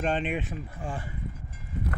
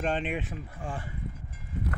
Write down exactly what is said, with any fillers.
Runners, uh,